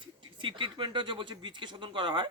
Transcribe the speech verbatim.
C ট্রিটমেন্টও যে বলছে বীজকে শোধন করা হয়,